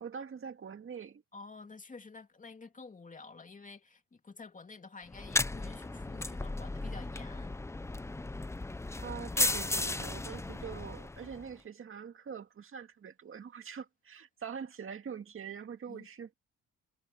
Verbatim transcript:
我当时在国内。哦，那确实，那那应该更无聊了，因为你国在国内的话，应该也不允许出去嘛，管得比较严。啊，对对对，当时就，而且那个学期好像课不算特别多，然后我就早上起来种田，然后中午吃